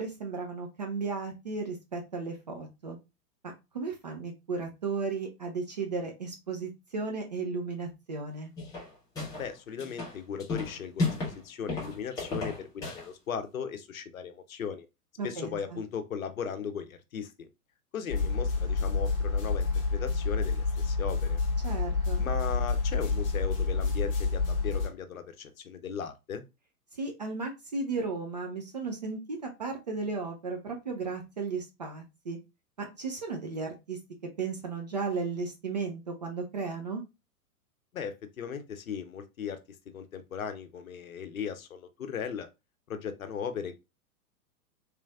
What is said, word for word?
sembravano cambiati rispetto alle foto. Ma come fanno i curatori a decidere esposizione e illuminazione? Beh, solitamente i curatori scelgono esposizione e illuminazione per guidare lo sguardo e suscitare emozioni, Ma spesso poi pensa, appunto collaborando con gli artisti. Così ogni mostra, diciamo, offre una nuova interpretazione delle stesse opere. certo. Ma c'è un museo dove l'ambiente ti ha davvero cambiato la percezione dell'arte? Sì, al Maxi di Roma mi sono sentita parte delle opere proprio grazie agli spazi. Ma ci sono degli artisti che pensano già all'allestimento quando creano? Beh, effettivamente sì, molti artisti contemporanei come Eliasson o Turrell progettano opere